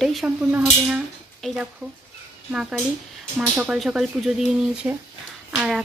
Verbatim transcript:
মুখটাই সম্পূর্ণ হবে না। এই দেখো মা কালী, মা সকাল সকাল পুজো দিয়ে নিয়েছে। আর